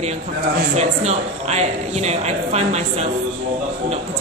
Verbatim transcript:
uncomfortable. So it's not, I, you know, I find myself not